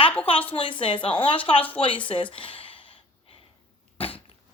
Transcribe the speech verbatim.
Apple costs twenty cents. An orange costs forty cents.